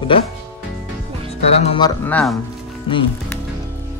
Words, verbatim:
Udah? Sekarang nomor enam. Nih.